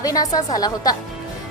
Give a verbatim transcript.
विनासा झाला होता।